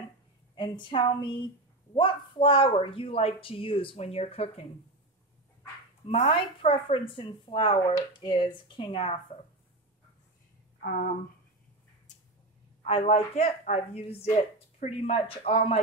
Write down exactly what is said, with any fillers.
and tell me what flour you like to use when you're cooking. My preference in flour is King Arthur. Um, I like it. I've used it pretty much all my